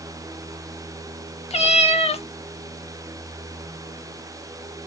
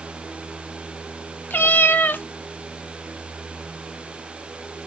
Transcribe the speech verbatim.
(no speech)